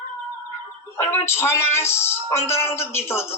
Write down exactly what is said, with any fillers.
ছ মাস অন্তর অন্তর দিতে হতো।